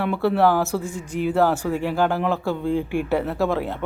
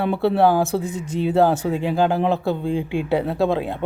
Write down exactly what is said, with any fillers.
നമുക്കൊന്ന് ആസ്വദിച്ച് ജീവിതം ആസ്വദിക്കാം, കടങ്ങളൊക്കെ വീട്ടിയിട്ട് എന്നൊക്കെ പറയാം.